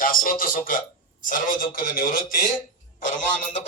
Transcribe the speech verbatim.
ಶಾಶ್ವತ ಸುಖ, ಸರ್ವ ದುಃಖದ ನಿವೃತ್ತಿ, ಪರಮಾನಂದ